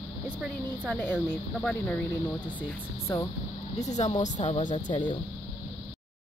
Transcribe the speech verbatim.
It's pretty neat on the helmet. Nobody no really notice it. So this is a must have, as I tell you.